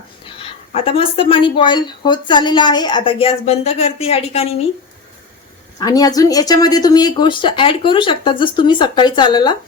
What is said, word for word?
आता मस्त पाणी बॉईल होत चाललेलं आहे. आता गॅस बंद करते या ठिकाणी मी. आणि अजून याच्यामध्ये तुम्ही एक गोष्ट ऍड करू शकता, जसं तुम्ही सकाळी चालायला